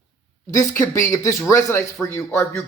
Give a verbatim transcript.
this could be, if this resonates for you, or if you're